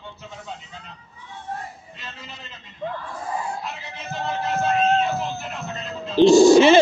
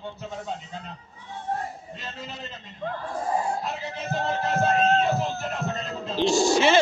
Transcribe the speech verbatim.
Sa barbadi ka na. Iya, mina, mina, mina. Harga kayo sa mga kasa, iya, so, dyan sa kalimutan.